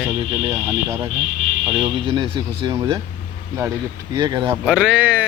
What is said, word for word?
सभी के लिए हानिकारक है। और योगी जी ने इसी खुशी में मुझे गाड़ी गिफ्ट की है, कह रहे हैं आप। अरे